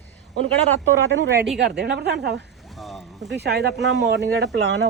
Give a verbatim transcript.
ਉਹਨੂੰ ਕਿਹੜਾ ਰਾਤੋਂ ਰਾਤ ਇਹਨੂੰ ਰੈਡੀ ਕਰਦੇ ਹਨਾ ਪ੍ਰਧਾਨ ਸਾਹਿਬ? ਹਾਂ, ਕਿਉਂਕਿ ਸ਼ਾਇਦ ਆਪਣਾ ਮਾਰਨਿੰਗ ਦਾ ਜਿਹੜਾ ਪਲਾਨ ਆ